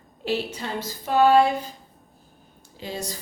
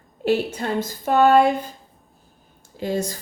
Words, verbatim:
eight times five is